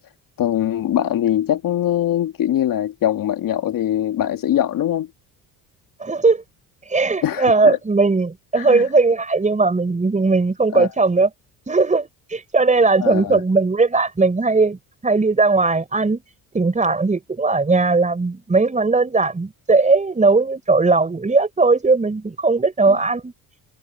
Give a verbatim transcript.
Còn bạn thì chắc ờ, kiểu như là chồng bạn nhậu thì bạn sẽ dọn đúng không? Ờ, mình hơi hơi ngại nhưng mà mình mình không có À, chồng đâu. Cho nên là thường à, thường mình với bạn mình hay hay đi ra ngoài ăn, thỉnh thoảng thì cũng ở nhà làm mấy món đơn giản dễ nấu như kiểu lẩu liếc thôi chứ mình cũng không biết nấu ăn.